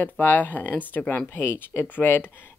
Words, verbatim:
Via her Instagram page, it read,